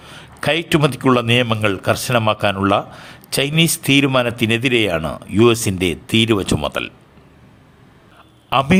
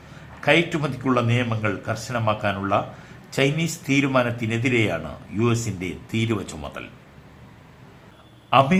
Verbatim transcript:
കയറ്റുമതിക്കുള്ള നിയമങ്ങൾ കർശനമാക്കാനുള്ള Chinese തീരുമാനത്തിനെതിരെയാണ് U എസിൻ്റെ തീരുവ ചുമത്തൽ.